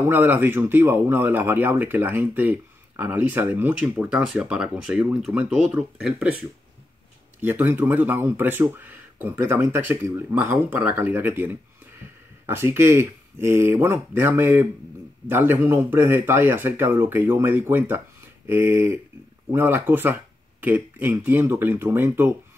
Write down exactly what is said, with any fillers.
Una de las disyuntivas o una de las variables que la gente analiza de mucha importancia para conseguir un instrumento u otro es el precio. Y estos instrumentos dan un precio completamente asequible, más aún para la calidad que tienen. Así que, eh, bueno, déjame darles unos breves detalles acerca de lo que yo me di cuenta. Eh, una de las cosas que entiendo que el instrumento